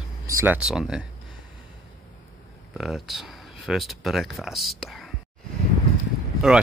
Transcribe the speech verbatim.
slats on there. But first breakfast. Alright,